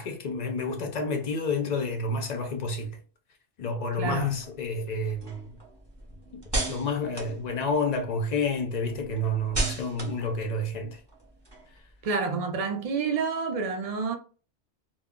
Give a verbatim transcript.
es que me, me gusta estar metido dentro de lo más salvaje posible. Lo, o lo Claro. más, eh, eh, lo más eh, buena onda con gente, viste, que no, no, no sea un, un loquero de gente. Claro, como tranquilo, pero no